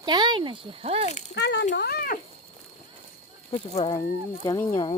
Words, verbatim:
Chơi mà chị hơi cá lo nó cái chụp vào cho mấy nhỏ